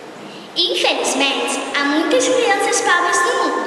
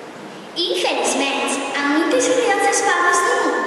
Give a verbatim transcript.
Infelizmente, há muitas crianças pobres no mundo.